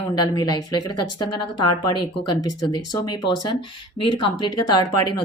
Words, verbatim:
ఉండాలి మీ లైఫ్లో. ఇక్కడ ఖచ్చితంగా నాకు థర్డ్ పార్టీ ఎక్కువ కనిపిస్తుంది. సో మీ పర్సన్ మీరు కంప్లీట్గా థర్డ్ పార్టీని